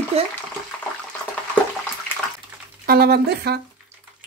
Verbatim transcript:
a la bandeja.